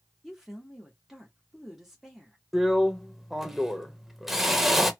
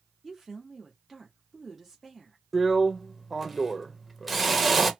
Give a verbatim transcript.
You fill me with dark blue despair. Drill on door.